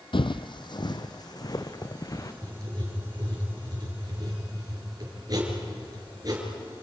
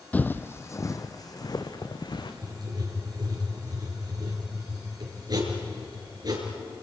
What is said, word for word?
(no speech)